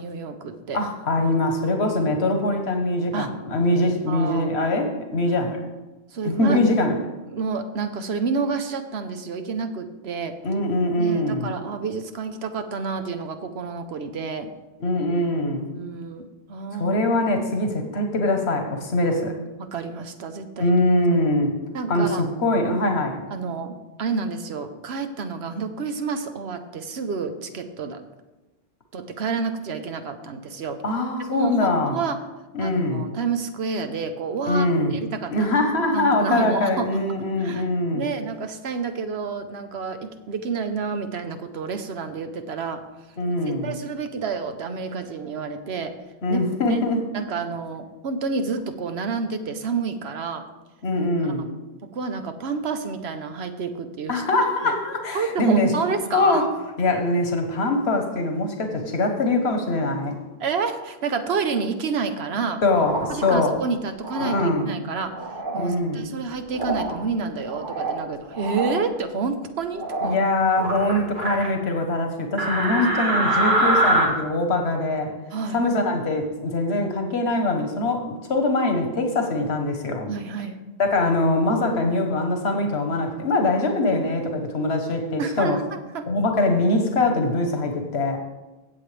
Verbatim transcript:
ニューヨークって。あ、あります。それこそメトロポリタンミュージカン、あ、ミュージ、ミュージ、あれミュージアム。それミュージカン。もうなんかそれ見逃しちゃったんですよ。行けなくって。うんうんうん、だからあ美術館行きたかったなっていうのが心残りで。うんうん。うん、それはね次絶対行ってください。おすすめです。わかりました。絶対。うん。なんかあのすっごいはいはい。あのあれなんですよ。帰ったのがクリスマス終わってすぐチケットだ取って帰らなくちゃいけなかったんですよ。ああそうなんだ。本当はあの、うん、タイムスクエアでこうわーってやりたかったのでなんかしたいんだけどなんかできないなみたいなことをレストランで言ってたら、うん、絶対するべきだよってアメリカ人に言われて、うん、で、ね、なんかあの本当にずっとこう並んでて寒いから、うん、あの僕はなんかパンパースみたいなの履いていくっていう人でもねそうですか。いやねそのパンパースっていうのはもしかしたら違った理由かもしれない。えなんかトイレに行けないからそう時間そこに立っとかないといけないから、うん、もう絶対それ入っていかないと無理なんだよとかってなんかえーって本当にいやー本当彼の言ってること正しい。私も本当にじゅうきゅうさいの時の大バカで寒さなんて全然関係ないわみたいな。そのちょうど前にテキサスにいたんですよ。はいはいだからあのまさかニューヨークあんな寒いとは思わなくてまあ大丈夫だよねとかって友達と言ってしかも大バカでミニスカートにブーツ履いてって